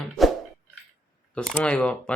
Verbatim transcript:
તો શું આવ્યો